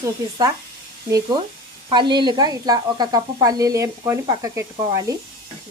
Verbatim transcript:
చూపిస్తా మీకు. పల్లీలుగా ఇట్లా ఒక కప్పు పల్లీలు వేపుకొని పక్కకెట్టుకోవాలి.